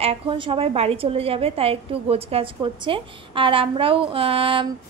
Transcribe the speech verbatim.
এখন সবাই বাড়ি চলে যাবে, তাই একটু গোছগাছ করছে। আর আমরাও